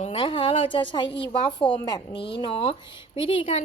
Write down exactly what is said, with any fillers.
นะคะเราจะใช้อีวาโฟมแบบนี้เนาะวิธีการ